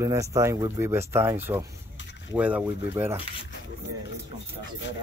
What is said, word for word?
The next time will be best time, so weather will be better. Yeah, this one's better.